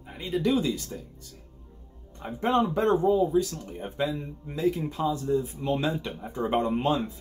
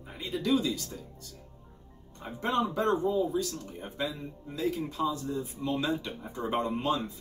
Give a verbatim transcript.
I need to do these things. I've been on a better roll recently. I've been making positive momentum after about a month